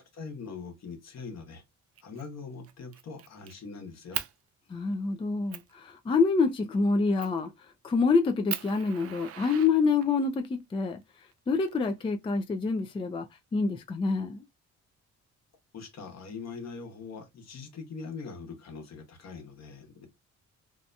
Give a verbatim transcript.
タイムの動きに強いので、雨具を持っておくと安心なんですよ。なるほど。雨のち曇りや曇り時々雨など合間の予報の時ってどれくらい警戒して準備すればいいんですかね。こうした曖昧な予報は一時的に雨が降る可能性が高いので、